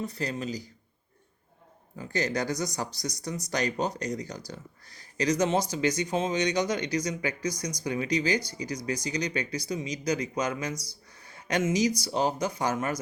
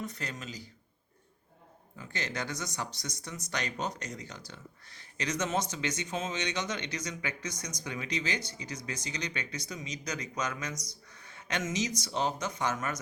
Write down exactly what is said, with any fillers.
family. Okay, that is a subsistence type of agriculture. It is the most basic form of agriculture. It is in practice since primitive age. It is basically practiced to meet the requirements and needs of the farmers